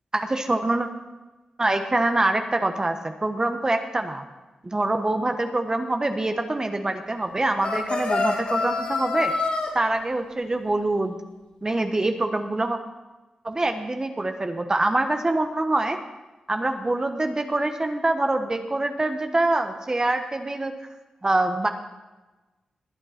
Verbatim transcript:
আচ্ছা শোনো না, এখানে না আরেকটা কথা আছে, প্রোগ্রাম তো একটা না। ধরো বউ ভাতের প্রোগ্রাম হবে, বিয়েটা তো মেয়েদের বাড়িতে হবে, আমাদের এখানে বউ ভাতের প্রোগ্রামটা হবে। তার আগে হচ্ছে যে হলুদ, মেহেদি, এই প্রোগ্রাম গুলো হবে, একদিনই করে ফেলবো। তো আমার কাছে মনে হয় আমরা হলুদের ডেকোরেশনটা, ধরো ডেকোরেটর যেটা, চেয়ার টেবিল